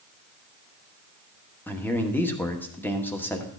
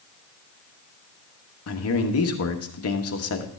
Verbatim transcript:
On hearing these words the damsel said,